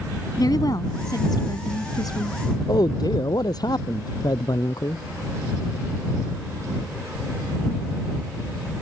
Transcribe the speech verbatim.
"Very well," said Mister Durkin peacefully. "Oh dear, what has happened?" cried the bunny uncle.